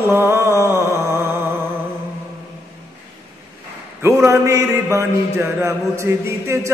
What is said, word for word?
কোরআনের বাণী যারা মুছে দিতে